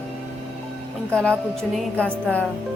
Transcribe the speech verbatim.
ఇంకా అలా కూర్చుని కాస్త